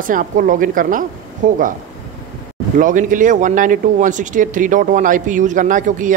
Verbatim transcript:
से आपको लॉगिन करना होगा। लॉगिन के लिए one ninety two dot one sixty eight dot three dot one IP use करना है, क्योंकि ये